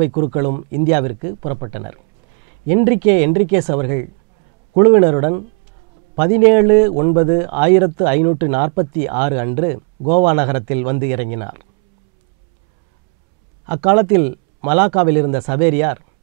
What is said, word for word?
குருக்களும் இந்தியாவிற்கு புறப்பட்டனர். என்ரிகே என்ரிகேஸ் அவர்கள் குழுவினருடன் பதினேழு ஒன்பது ஆயிரத்து ஐநூற்று நாற்பத்தி ஆறு அன்று கோவா நகரத்தில் வந்து இறங்கினார். அக்காலத்தில் மலாக்காவில் இருந்த சவேரியார்